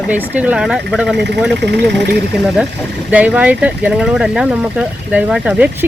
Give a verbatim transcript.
വേസ്റ്റുകളാണ് ഇവിടെ വന്ന് ഇതുപോലെ കുമിഞ്ഞു കൂടിയിരിക്കുന്നത്. ദയവായിട്ട് ജനങ്ങളോടെല്ലാം നമുക്ക് ദയവായിട്ട് അപേക്ഷിക്കാം.